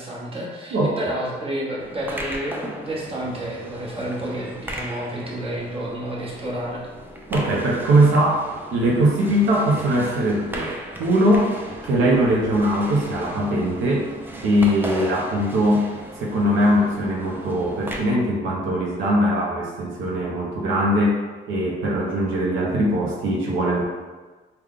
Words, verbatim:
interessante. Oh. E peraltro, ripeto, resta anche vorrei fare un po' di diciamo, avventura e ritorno ad esplorare. Ok, per come sa, le possibilità possono essere uno, che lei noleggia un'auto, si ha la patente e appunto secondo me è un'opzione molto pertinente in quanto l'Isdalma era un'estensione molto grande e per raggiungere gli altri posti ci vuole